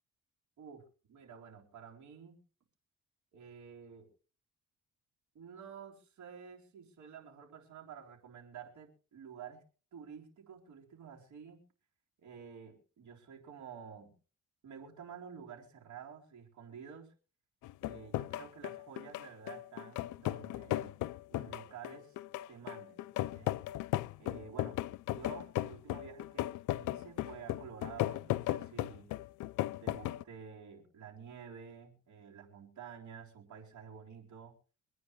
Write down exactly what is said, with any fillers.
Uf, mira, bueno, para mí, eh, no sé si soy la mejor persona para recomendarte lugares turísticos, turísticos así. Eh, yo soy como, me gustan más los lugares cerrados y escondidos. Eh, yo creo que las joyas de verdad están en los locales temáticos. Eh, bueno, yo el último viaje que hice fue a Colorado. No sé si te guste la nieve, eh, las montañas, un paisaje bonito.